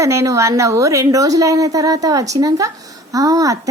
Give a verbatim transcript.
నేను అన్నావు రెండు రోజులు అయిన తర్వాత వచ్చినాక ఆ అత్త